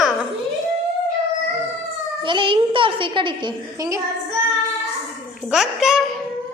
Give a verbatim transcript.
ಎಲ್ಲ ಹಿಂಗೆ ತೋರಿಸಿ ಈ ಕಡೆಗೆ ಹಿಂಗೆ ಗೊಗ್ಗ